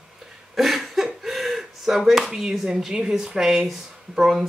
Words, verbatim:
So I'm going to be using Juvia's Place Bronze